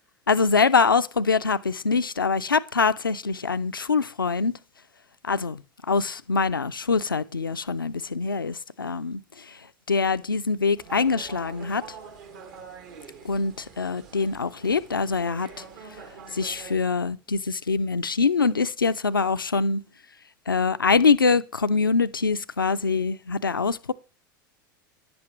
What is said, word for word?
Also selber ausprobiert habe ich es nicht, aber ich habe tatsächlich einen Schulfreund, also aus meiner Schulzeit, die ja schon ein bisschen her ist, ähm, der diesen Weg eingeschlagen hat und äh, den auch lebt. Also er hat sich für dieses Leben entschieden und ist jetzt aber auch schon äh, einige Communities quasi hat er ausprobiert